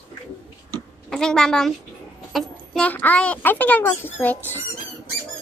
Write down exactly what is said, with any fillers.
I think Bam Bam. I, yeah, I, I think I'm going to switch.